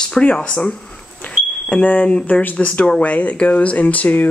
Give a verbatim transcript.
which is pretty awesome. And then there's this doorway that goes into